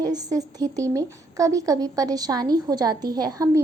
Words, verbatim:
इस स्थिति में कभी कभी परेशानी हो जाती है। हम